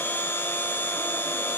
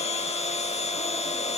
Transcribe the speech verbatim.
(no speech)